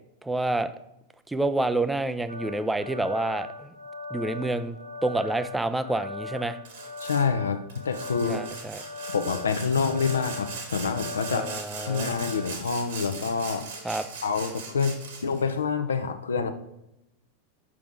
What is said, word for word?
เพราะว่าคิดว่าวาโลน่ายังอยู่ในวัยที่แบบว่าอยู่ในเมืองตรงกับไลฟ์สไตล์มากกว่าอย่างนี้ใช่ไหมใช่ครับแต่คือใช่ใช่ผมออกไปข้างนอกไม่มากครับส่วนมากผมก็จะทำงานอยู่ในห้องแล้วก็เอาเพื่อนลงไปข้างล่างไปหาเพื่อน